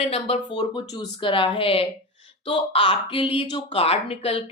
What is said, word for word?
number four को choose करा है, तो आपके लिए जो कार्ड निकल